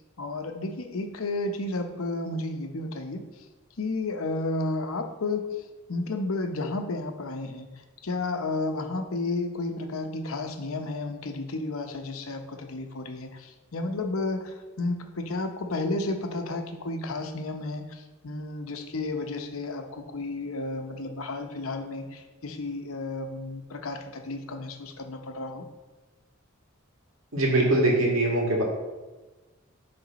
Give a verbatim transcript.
और देखिए एक चीज़ आप मुझे ये भी बताइए कि अ, आप मतलब जहाँ पे आप आए हैं, क्या अ, वहाँ पे कोई प्रकार की ख़ास नियम है, उनके रीति-रिवाज़ है जिससे आपको तकलीफ़ हो रही है? या मतलब उम, क क्या आपको पहले से पता था कि कोई ख़ास नियम है उम, जिसकी वज़ह से आपको कोई अ, मतलब हाल-फिलहाल में किसी अ, प्रकार की तकलीफ़ का महसूस करना पड़ रहा हो? जी, बिल्कुल देखिए नियमों के बा